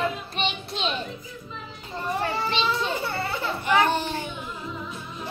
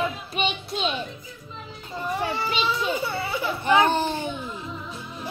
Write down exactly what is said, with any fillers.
big kids. For big kids.